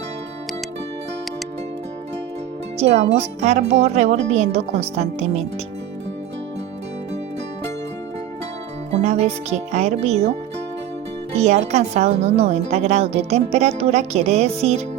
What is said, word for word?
Llevamos árbol revolviendo constantemente. Una vez que ha hervido y ha alcanzado unos noventa grados de temperatura, quiere decir